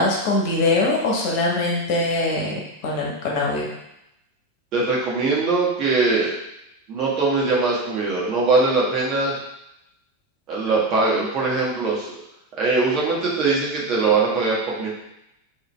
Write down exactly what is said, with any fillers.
¿Con video o solamente con, el, con audio? Te recomiendo que no tomes llamadas con video. No vale la pena la paga. Por ejemplo, eh, usualmente te dicen que te lo van a pagar por mil.